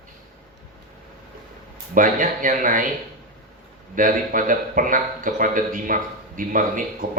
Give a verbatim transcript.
Banyaknya naik daripada Penat kepada Dimar, Dimar ini kepada